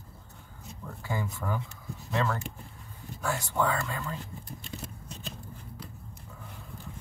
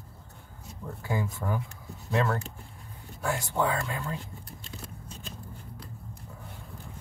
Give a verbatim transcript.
where it came from. Memory. Nice wire memory.